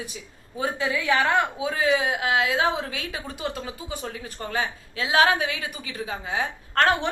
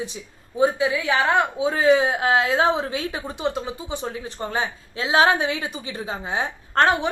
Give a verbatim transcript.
ஒருத்தர் யாரா ஒரு ஏதாவது ஒரு வெயிட்ட கொடுத்து ஒருத்தவங்களை தூக்க சொல்றீங்கன்னு வச்சுக்கோங்களேன், எல்லாரும் அந்த வெயிட்ட தூக்கிட்டு இருக்காங்க. ஆனா ஒரு